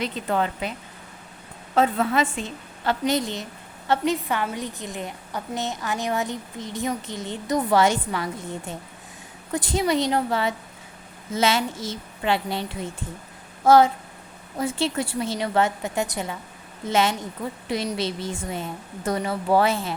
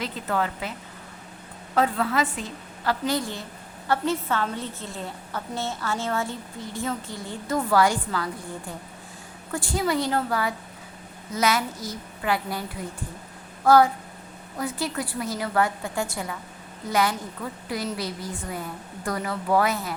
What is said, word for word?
के तौर पे, और वहाँ से अपने लिए, अपनी फैमिली के लिए, अपने आने वाली पीढ़ियों के लिए दो वारिस मांग लिए थे। कुछ ही महीनों बाद लैन ईव प्रेग्नेंट हुई थी और उसके कुछ महीनों बाद पता चला लैन ईव को ट्विन बेबीज़ हुए हैं, दोनों बॉय हैं।